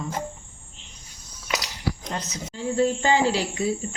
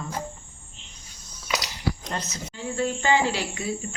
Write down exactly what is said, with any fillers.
അരച്ചിട്ട് ഞാനിത് ഈ പാനിലേക്ക് ഇട്ട്